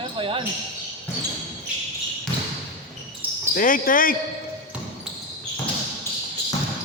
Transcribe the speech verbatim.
Ano ba yan? Take, take!